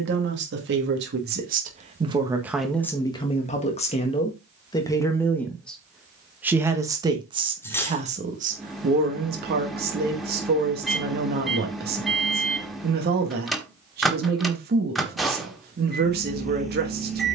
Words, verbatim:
done us the favor to exist, and for her kindness in becoming a public scandal, they paid her millions. She had estates, castles, warrens, parks, lakes, forests, and I know not what besides. And with all that, she was making a fool of herself, and verses were addressed to